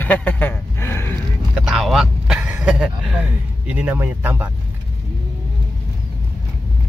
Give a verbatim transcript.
Ketawa. Apa ini? Ini namanya tambak.